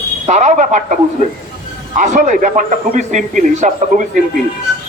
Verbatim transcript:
তারাও ব্যাপারটা বুঝবে। আসলে ব্যাপারটা খুবই সিম্পল, হিসাবটা খুবই সিম্পল।